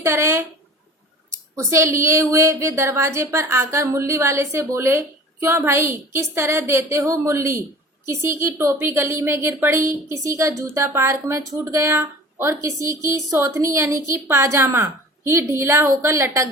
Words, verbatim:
तरह उसे लिए हुए वे दरवाजे पर आकर मुल्ली वाले से बोले, क्यों भाई, किस तरह देते हो मुल्ली? किसी की टोपी गली में गिर पड़ी, किसी का जूता पार्क में छूट गया और किसी की सौतनी यानी कि पाजामा ही ढीला होकर लटक